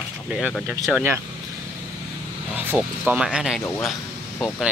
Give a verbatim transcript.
Để là còn chép sơn nha. Phục có mã này đủ rồi. Phục cái này